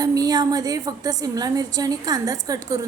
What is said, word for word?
मी यामध्ये फक्त सिमला मिरची आणि कांदाच कट करून